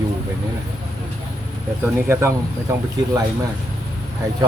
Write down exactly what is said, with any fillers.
อยู่แบบนี้นะแต่ตัวนี้ก็ต้องไม่ต้องไปคิดอะไรมากใครชอบ